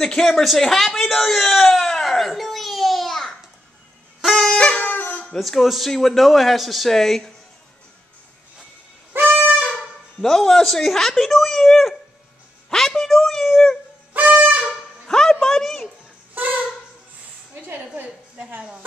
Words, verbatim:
The camera, say Happy New Year! Happy New Year! Let's go see what Noah has to say. Noah, say Happy New Year! Happy New Year! Hi, buddy! Let me try to put the hat on.